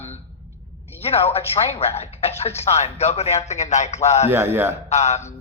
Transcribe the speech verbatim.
you know, a train wreck at the time. Go-Go Dancing in nightclubs. Yeah, yeah. Um,